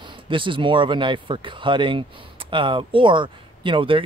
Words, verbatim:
This is more of a knife for cutting, uh, or, you know, there